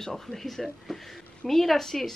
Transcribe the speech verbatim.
al gelezen. Mira Sis.